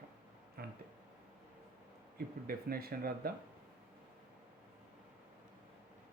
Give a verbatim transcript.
అంతే. ఇప్పుడు డెఫినేషన్ రాద్దాం.